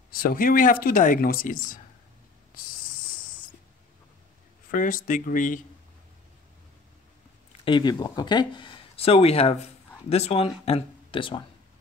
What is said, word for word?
So here we have two diagnoses. First degree A V block, okay? So we have this one and this one.